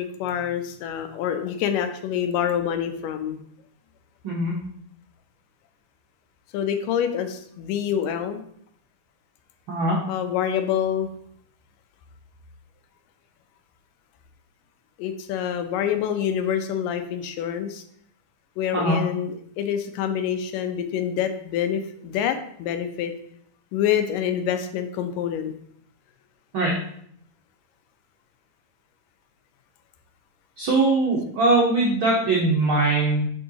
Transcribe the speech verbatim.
requires, uh, or you can actually borrow money from. Mm-hmm. So they call it as V U L, Uh-huh. uh, variable. It's a variable universal life insurance, Uh-huh. wherein it is a combination between death benefit, death benefit with an investment component. Right. So, uh, with that in mind,